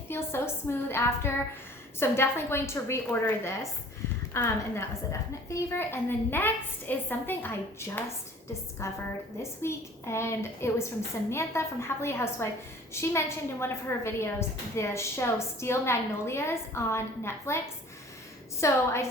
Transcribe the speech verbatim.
It feels so smooth after, so I'm definitely going to reorder this. Um, and that was a definite favorite. And the next is something I just discovered this week, and it was from Samantha from Happily Housewife. She mentioned in one of her videos the show Steel Magnolias on Netflix. So I